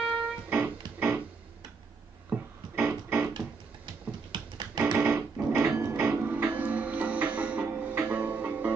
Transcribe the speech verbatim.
(no speech)